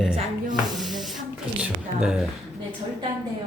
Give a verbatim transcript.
잘려 있는 상태입니다. 네. 네, 절단되어